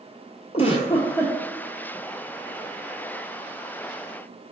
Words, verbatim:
(no speech)